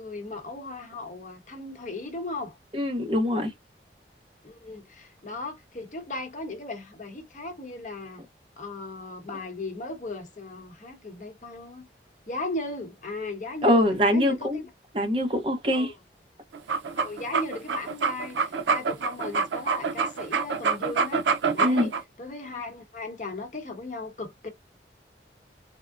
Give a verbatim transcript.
Người mẫu hoa hậu Thanh Thủy đúng không? Ừ, đúng rồi. Ừ. Đó, thì trước đây có những cái bài, bài hit khác như là uh, bài gì mới vừa uh, hát gần đây ta, Giá Như. À, Giá Như. Ờ, Giá Như cũng cái... Giá Như cũng ok. Ừ, Giá Như là cái bản trai hai performance với lại ca sĩ Tùng Dương á. Ừ. Tôi thấy hai, hai anh chàng nó kết hợp với nhau cực kịch.